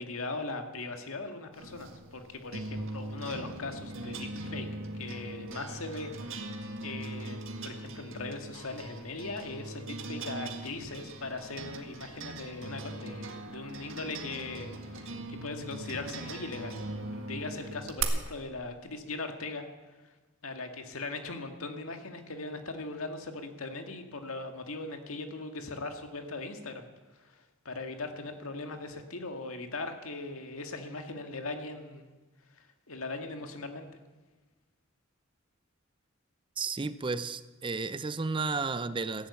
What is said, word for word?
o la privacidad de algunas personas, porque por ejemplo uno de los casos de deepfake que más se ve eh, por ejemplo en redes sociales, en media, es el deepfake a actrices para hacer imágenes de, una, de, de un índole que, que puede considerarse muy ilegal. Digas el caso por ejemplo de la actriz Jenna Ortega, a la que se le han hecho un montón de imágenes que deben estar divulgándose por internet y por los motivos en el que ella tuvo que cerrar su cuenta de Instagram para evitar tener problemas de ese estilo o evitar que esas imágenes le dañen, la dañen emocionalmente. Sí, pues eh, esa es una de las